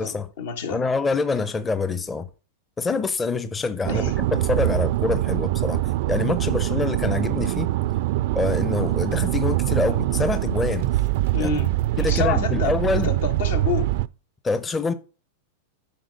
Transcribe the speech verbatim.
صح. الماتش ده. انا اه غالبا اشجع باريس اه. بس انا بص، انا مش بشجع، انا بحب اتفرج على الكوره الحلوه بصراحه. يعني ماتش برشلونه اللي كان عاجبني فيه آه انه دخل فيه جوان كتير قوي، سبعة اجوان يعني. امم كده كده سبعة في ستة الاول تلتاشر جول. تلتاشر جون.